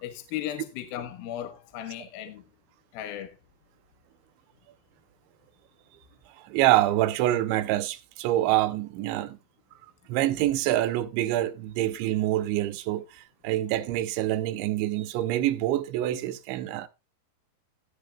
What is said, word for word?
experience become more funny and tired. Yeah, virtual matters. So um, yeah, when things uh, look bigger, they feel more real. So I think that makes the learning engaging. So maybe both devices can uh,